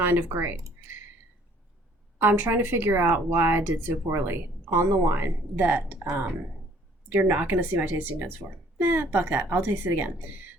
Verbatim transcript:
kind of great. I'm trying to figure out why I did so poorly on the wine that um, you're not going to see my tasting notes for. Nah, fuck that. I'll taste it again.